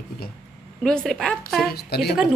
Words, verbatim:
udah. Dua strip apa? Serius, itu kan